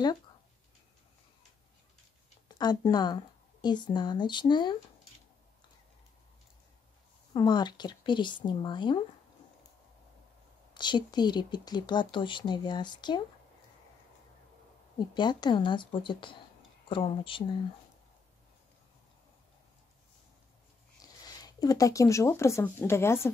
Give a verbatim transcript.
одна изнаночная, маркер переснимаем, четыре петли платочной вязки и пятая у нас будет кромочная. И вот таким же образом довязываем